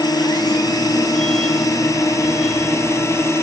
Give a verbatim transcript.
(no speech)